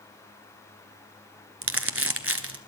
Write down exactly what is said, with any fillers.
(no speech)